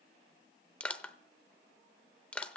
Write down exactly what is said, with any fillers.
(no speech)